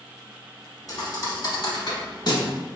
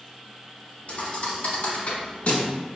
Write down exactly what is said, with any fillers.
(no speech)